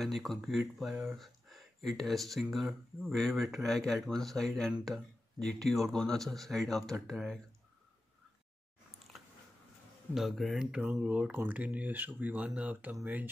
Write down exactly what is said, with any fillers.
and the concrete piers. It has single railway track at one side and the G T road on the other side of the track. The Grand Trunk Road continues to be one of the major